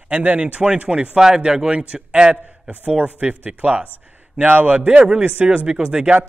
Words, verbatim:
And then in twenty twenty-five, they are going to add a four fifty class. Now, uh, they're really serious because they got